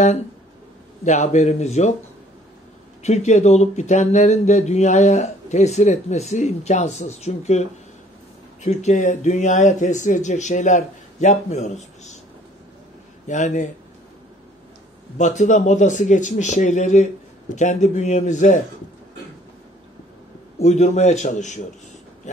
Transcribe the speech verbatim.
de haberimiz yok. Türkiye'de olup bitenlerin de dünyaya tesir etmesi imkansız. Çünkü Türkiye dünyaya tesir edecek şeyler yapmıyoruz biz. Yani Batı'da modası geçmiş şeyleri kendi bünyemize uydurmaya çalışıyoruz.